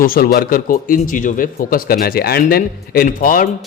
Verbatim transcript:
Social worker को इन चीज़ों पे फोकस करना चाहिए। And then inform